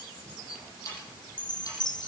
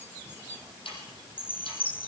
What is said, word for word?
(no speech)